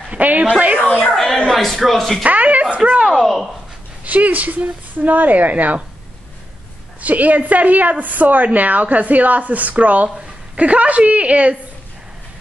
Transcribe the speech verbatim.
And, and you place scroll, and my scroll. She took and his scroll. scroll. She she's not snotty right now. She Ian said he has a sword now because he lost his scroll. Kakashi is